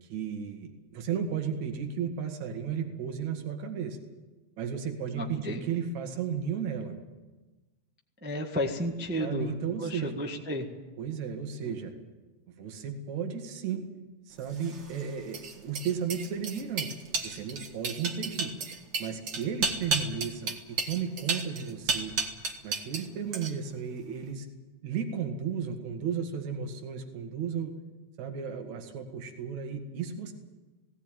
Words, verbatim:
que você não pode impedir que um passarinho ele pouse na sua cabeça, mas você pode impedir Ok. que ele faça um ninho nela. É, faz Sabe, sentido. então ou Poxa, seja gostei. pois é, ou seja, você pode sim, sabe, eh eh, os pensamentos eles virão, você não pode impedir, mas que eles permaneçam e tomem conta de você, mas que eles permaneçam e eles lhe conduzam, conduzam as suas emoções, conduzam, sabe, a a sua postura e isso você